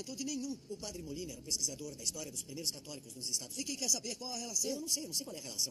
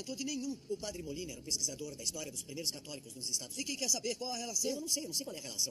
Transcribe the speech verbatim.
De nenhum. O padre Molina era um pesquisador da história dos primeiros católicos nos Estados Unidos. E quem quer saber qual a relação? Eu não sei, eu não sei qual é a relação.